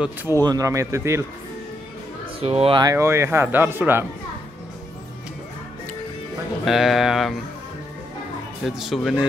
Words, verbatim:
tvåhundra meter till. Så jag är härdad sådär. Eh, lite souvenir.